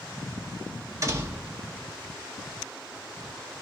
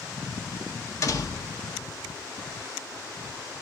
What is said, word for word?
(no speech)